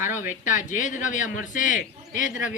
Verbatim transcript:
સારો વેચતા જે દ્રવ્ય મળશે તે દ્રવ્ય